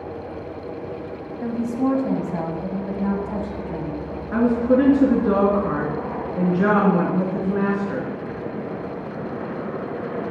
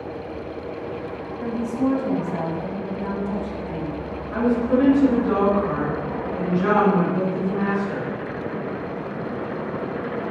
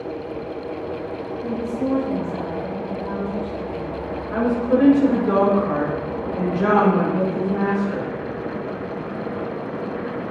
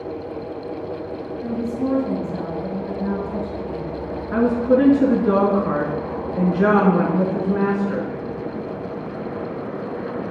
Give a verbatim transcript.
And he swore to himself that he would not touch the thing. I was put into the dog cart, and John went with his master.